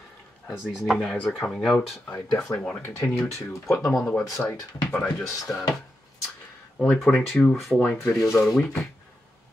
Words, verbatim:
as these new knives are coming out. I definitely want to continue to put them on the website, but I just uh, only putting two full-length videos out a week.